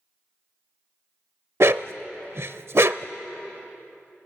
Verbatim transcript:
(no speech)